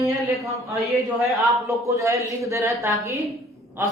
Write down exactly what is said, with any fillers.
है, लेकिन हम ये जो है आप लोग को जो है लिख दे रहे हैं ताकि